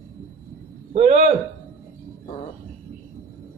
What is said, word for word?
Ơi ơi.